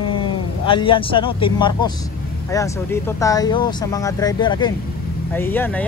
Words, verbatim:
Alliance, no, Team Marcos. Ayan, so dito tayo sa mga driver again. Ayan, ayan.